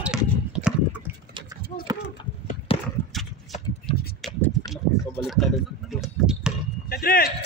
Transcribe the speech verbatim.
Pabalik ka rin.